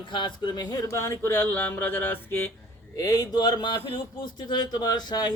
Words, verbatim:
খাস করে মেহেরবানি করে আল্লাহ আমরা যারা আজকে এই দোয়ার মাহফিলে উপস্থিত হয়ে তোমার